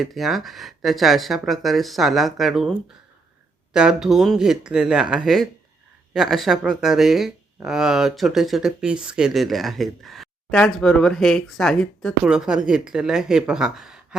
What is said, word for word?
ह्या त्याच्या अशा प्रकारे साला काढून त्या धुवून घेतलेल्या आहेत. या अशा प्रकारे छोटे छोटे पीस केलेले आहेत. त्याचबरोबर हे एक साहित्य थोडंफार घेतलेलं आहे. हे पहा,